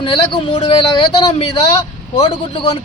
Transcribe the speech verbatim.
నెలకు మూడు వేల వేతనం మీద కోడిగుడ్లు కొను